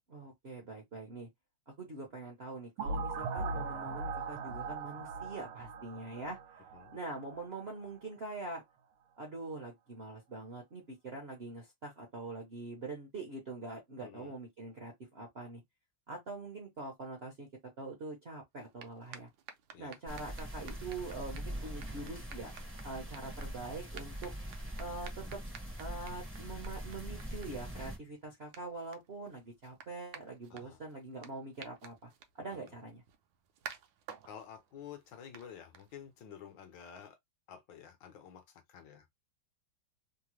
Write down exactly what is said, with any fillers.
Oke, baik baik nih. Aku juga pengen tahu nih, kalau misalkan momen-momen Kakak juga kan manusia pastinya ya. Mhm. Nah, momen-momen mungkin kayak, aduh lagi malas banget nih, pikiran lagi nge-stuck atau lagi berhenti gitu, nggak nggak tahu Mhm. mau mikirin kreatif apa nih. Atau mungkin kalau konotasinya kita tahu tuh capek atau lelah ya. Nah, Iya. cara Kakak itu, eee, mungkin punya jurus nggak, eee, cara terbaik untuk, eee, tetap, eee, mema memicu ya kreativitas Kakak walaupun lagi capek, lagi Heeh. bosen, lagi nggak mau mikir apa-apa. Ada nggak Mhm. caranya? Kalau aku caranya gimana ya, mungkin cenderung agak, apa ya, agak memaksakan ya.